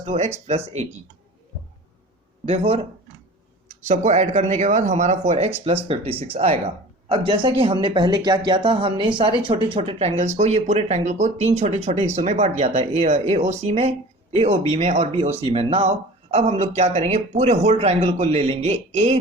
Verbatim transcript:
To x plus eighty. Therefore सबको add करने के बाद हमारा four x plus fifty six आएगा। अब जैसा कि हमने पहले क्या किया था, हमने सारे छोटे छोटे ट्रायंगल्स को, ये पूरे ट्रायंगल को तीन छोटे छोटे हिस्सों में बांट दिया था, ए ओ सी में, ए ओ बी में और बी ओ सी में। नाउ अब हम लोग क्या करेंगे, पूरे होल ट्रायंगल को ले लेंगे, ए